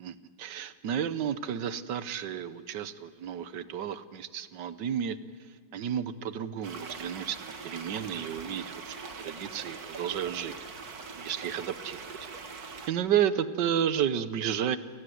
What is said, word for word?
Мгм. Наверно, вот когда старшие участвуют в новых ритуалах вместе с молодыми, они могут по-другому взглянуть на перемены и увидеть, вот, что традиции продолжают жить, если их адаптировать. Иногда это даже сближает.